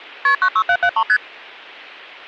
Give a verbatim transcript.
(no speech)